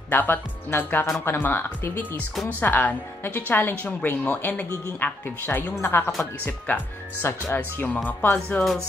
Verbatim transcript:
Dapat nagkakaroon ka ng mga activities kung saan nag-challenge yung brain mo and nagiging active siya, yung nakakapag-isip ka. Such as yung mga puzzles,